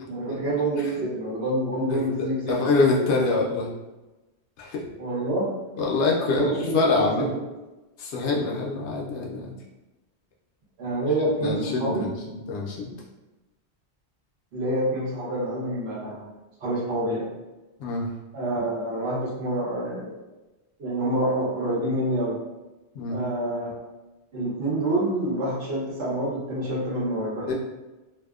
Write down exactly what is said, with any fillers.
الحاجات هم ده يكسبني والله، هم ده اللي يكسبني. تاخدين من التانية والله. والله. والله كويس، مش فارقة عامة. بس حلو حلو، عادي عادي عادي. يعني ليا اتنين هنشد صحابي. هنشد هنشد. ليا اتنين صحابي يا معلم، آه، صحابي صحابي يعني. آه. آه واحد اسمه آه، يعني هم قريبين مني أوي. آه. آه الاتنين دول، واحد شايل تسع مواد والتاني شايل تمن مواد. واحد